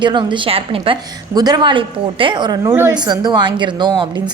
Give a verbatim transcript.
வீடியோவில் வந்து ஷேர் பண்ணிப்பேன். குதிரவாளி போட்டு ஒரு நூடுல்ஸ் வந்து வாங்கியிருந்தோம் அப்படின்னு